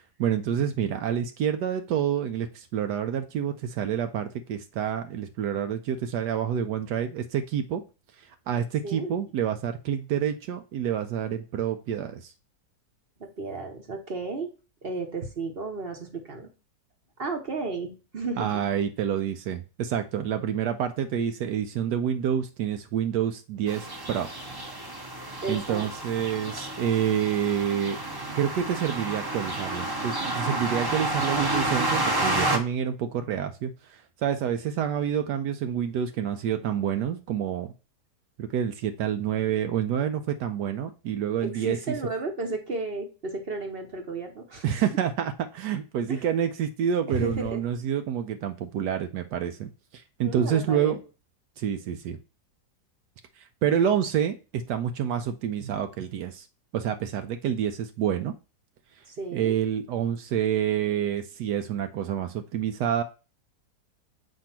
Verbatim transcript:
Bueno, entonces mira, a la izquierda de todo, en el explorador de archivos te sale la parte que está, el explorador de archivos te sale abajo de OneDrive, este equipo. A este Sí, equipo le vas a dar clic derecho y le vas a dar en propiedades. propiedades, ok. Eh, te sigo, me vas explicando. Ah, ok. Ahí te lo dice. Exacto. La primera parte te dice edición de Windows, tienes Windows diez Pro. Exacto. Entonces, eh, creo que te serviría actualizarlo. Te, te serviría actualizarlo a Windows once porque yo también era un poco reacio. Sabes, a veces han habido cambios en Windows que no han sido tan buenos, como creo que del siete al nueve, o el nueve no fue tan bueno, y luego el diez ¿Existe el hizo... nueve? Pensé que, pensé que era un invento del gobierno. Pues sí que han existido, pero no, no han sido como que tan populares, me parece. Ah, Entonces vaya. luego, sí, sí, sí. Pero el once está mucho más optimizado que el diez. O sea, a pesar de que el diez es bueno, Sí. el once sí es una cosa más optimizada.